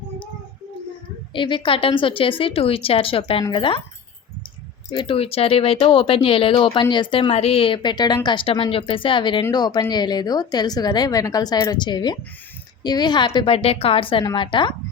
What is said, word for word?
ఇవి కటన్స్ వచ్చేసి టూ ఇచ్చారు చెప్పాను కదా, ఇవి టూ ఇచ్చారు. ఇవైతే ఓపెన్ చేయలేదు, ఓపెన్ చేస్తే మరి పెట్టడం కష్టం అని చెప్పేసి అవి రెండు ఓపెన్ చేయలేదు. తెలుసు కదా వెనకాల సైడ్ వచ్చేవి. ఇవి హ్యాపీ బర్త్డే కార్డ్స్ అనమాట.